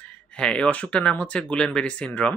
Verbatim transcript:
হ্যাঁ, এই অসুখটার নাম হচ্ছে গুলেনবেরি সিনড্রোম।